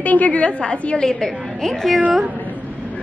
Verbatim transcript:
Thank you, girls. I'll see you later. Thank you.